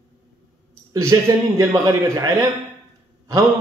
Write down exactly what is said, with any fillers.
الجثامين ديال مغاربة العالم هم